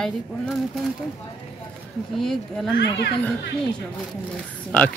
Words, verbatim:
Diary করলাম, এখন তো গিয়ে গেলাম মেডিকেল দেখে এইসব এখানে এসেছে।